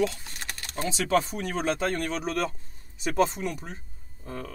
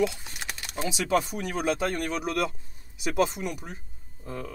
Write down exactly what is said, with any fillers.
Par contre c'est pas fou au niveau de la taille, au niveau de l'odeur c'est pas fou non plus. Euh,